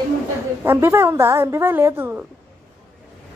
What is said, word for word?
MP five ఉందా? MP five లేదు.